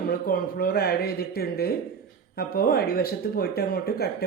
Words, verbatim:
നമ്മൾ cornflour add ചെയ്തിട്ടുണ്ട്. അപ്പോൾ അടിവശത്ത് പോയിട്ട് അങ്ങോട്ട് കട്ട